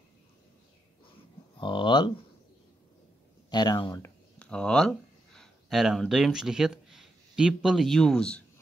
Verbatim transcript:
all around all around. دويم شو ليخت people use